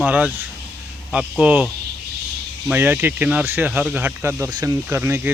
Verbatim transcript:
महाराज आपको मैया के किनारे से हर घाट का दर्शन करने के